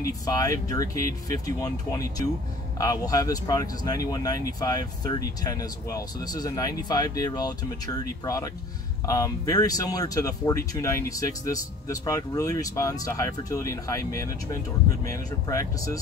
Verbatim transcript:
ninety-five Duracade fifty-one twenty-two. Uh, we'll have this product as ninety-one ninety-five thirty ten as well. So this is a ninety-five day relative maturity product. Um, very similar to the forty-two ninety-six. This, this product really responds to high fertility and high management or good management practices.